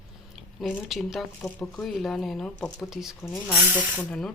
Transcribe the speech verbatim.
నేను చింతాకు పప్పుకు ఇలా నేను పప్పు తీసుకొని నానబెట్టుకుంటాను.